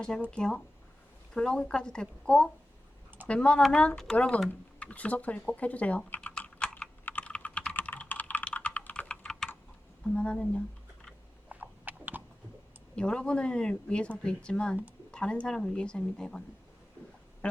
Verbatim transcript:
다시 해볼게요. 블로그까지 됐고, 웬만하면 여러분 주석 처리 꼭 해주세요. 웬만하면요. 여러분을 위해서도 있지만 다른 사람을 위해서입니다, 이거는.